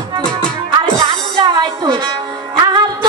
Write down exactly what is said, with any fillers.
আর গান গাওয়াই তো